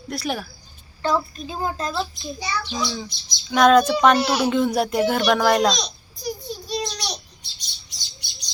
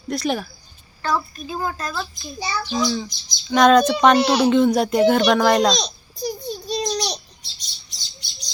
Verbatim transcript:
दिसलं का? टॉप किती मोठा आहे बघ की. हम्म नारळाचं पान तोडून घेऊन जाते घर बनवायला.